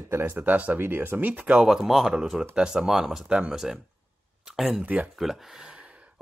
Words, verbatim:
Esittelen sitä tässä videossa. Mitkä ovat mahdollisuudet tässä maailmassa tämmöiseen? En tiedä kyllä.